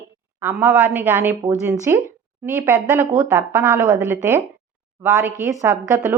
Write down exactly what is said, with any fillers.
అమ్మవారిని కానీ పూజించి నీ పెద్దలకు తర్పణాలు వదిలితే వారికి సద్గతులు